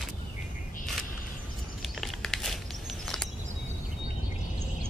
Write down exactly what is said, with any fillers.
(no speech)